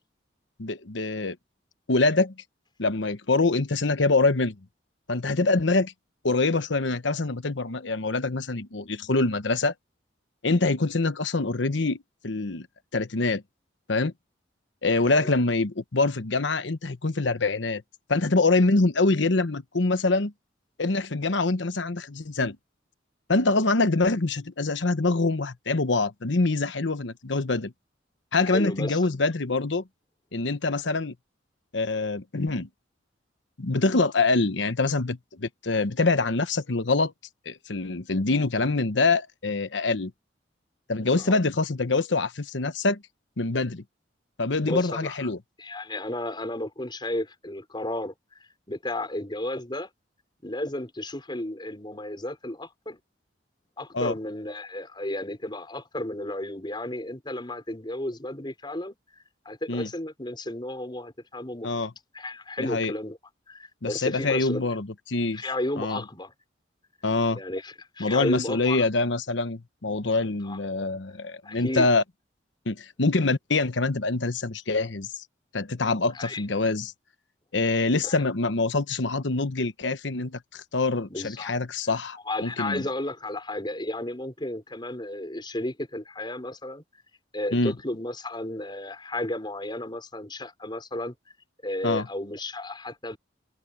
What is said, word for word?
ب... ب... ولادك لما يكبروا انت سنك هيبقى قريب منهم، فانت هتبقى دماغك قريبه شويه منك. انت مثلا لما تكبر م- يعني لما اولادك مثلا يبقوا يدخلوا المدرسه، انت هيكون سنك اصلا اوريدي في الثلاثينات، فاهم؟ آه، ولادك لما يبقوا كبار في الجامعه انت هيكون في الاربعينات، فانت هتبقى قريب منهم قوي، غير لما تكون مثلا ابنك في الجامعه وانت مثلا عندك خمسين سنه. فانت غصب عنك دماغك مش هتبقى زي شبه دماغهم وهتتعبوا بعض، فدي ميزه حلوه في انك تتجوز بدري. حاجه كمان حلو انك بس. تتجوز بدري برضه، ان انت مثلا آه، بتغلط اقل. يعني انت مثلا بت بت بتبعد عن نفسك الغلط في ال- في الدين وكلام من ده آه، اقل. انت اتجوزت بدري خلاص، انت اتجوزت وعففت نفسك من بدري، فدي بص برضه حاجه انا حلوه. يعني انا انا بكون شايف القرار بتاع الجواز ده لازم تشوف ال- المميزات الاكتر، اكتر اه. من يعني تبقى اكتر من العيوب. يعني انت لما هتتجوز بدري فعلا هتبقى امم. سنك من سنهم وهتفهمهم وكده. اه. حلو دي حلو حقيقة، الكلام ده. بس بس هيبقى في في عيوب مسؤول، برضه في كتير. عيوب اه. اكبر. اه. يعني في, في موضوع عيوب المسؤوليه اكبر. ده مثلا، موضوع ال- آه، ان اكيد. انت ممكن ماديا كمان تبقى انت لسه مش جاهز فتتعب اكتر في الجواز. آه لسه ما, ما ما وصلتش لمرحله النضج الكافي ان انت تختار شريك بالظبط. حياتك الصح وبعدين عايز ممكن. اقول لك على حاجه، يعني ممكن كمان شريكه الحياه مثلا آه، امم. تطلب مثلا آه، حاجه معينه، مثلا شقه مثلا، آه، اه. او مش شقه حتى،